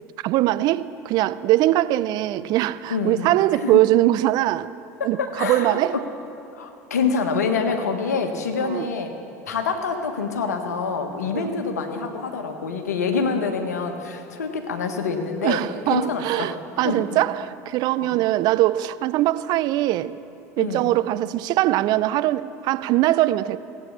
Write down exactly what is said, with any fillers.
가볼 만해? 그냥 내 생각에는 그냥 우리 음. 사는 집 보여주는 거잖아. 가볼 만해? 괜찮아. 왜냐면 거기에 주변에 바닷가 또 근처라서 뭐 이벤트도 많이 하고 하더라고. 이게 얘기만 들으면 솔깃 안 할 수도 있는데 괜찮아. 아 진짜? 그러면은 나도 한 삼 박 사 일 일정으로 음. 가서 지금 시간 나면은 하루 한 반나절이면 될